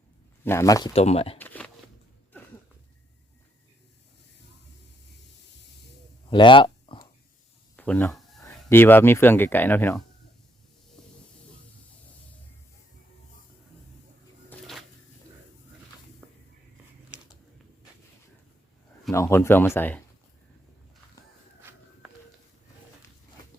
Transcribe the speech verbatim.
หนามักขี้ต้มอ่ะแล้วพุ่นเนาะดีว่ามีเฟืองไก่ๆเนาะพี่น้องน้องคนเฟืองมาใส่